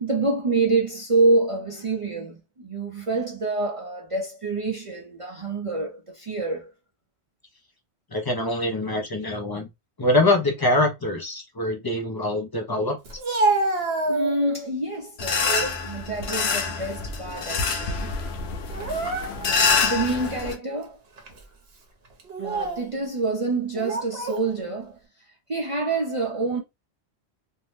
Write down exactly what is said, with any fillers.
The book made it so uh, visceral. You felt the uh, desperation, the hunger, the fear. I can only imagine that one. What about the characters? Were they well developed? Mm, yes, uh, that was the best part actually. The main character, uh, Titus, wasn't just a soldier, he had his uh, own